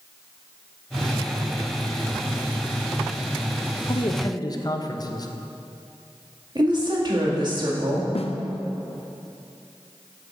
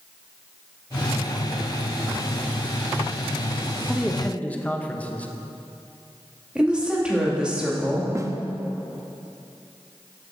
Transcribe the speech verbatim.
How do you attend his conferences? In the center of this circle,